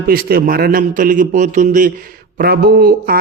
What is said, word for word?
అర్పిస్తే మరణం తొలగిపోతుంది. ప్రభువు